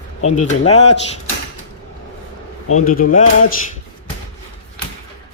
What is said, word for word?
Undo the latch. Undo the latch.